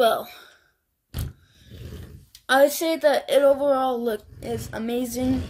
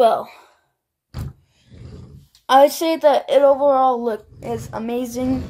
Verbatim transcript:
Well, I would say that it overall look is amazing.